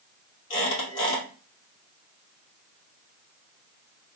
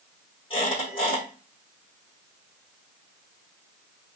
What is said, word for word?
(no speech)